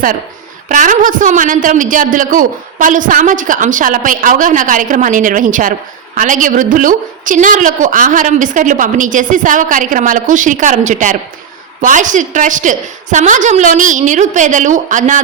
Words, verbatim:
Sir ప్రారంభోత్సవం అనంతరం విద్యార్థులకు పలు సామాజిక అంశాలపై అవగాహన కార్యక్రమాన్ని నిర్వహించారు. అలాగే వృద్ధులు, చిన్నారులకు ఆహారం, బిస్కెట్లు పంపిణీ చేసి సేవా కార్యక్రమాలకు శ్రీకారం చుట్టారు. వాయిస్ ట్రస్ట్ సమాజంలోని నిరుపేదలు, అనాథ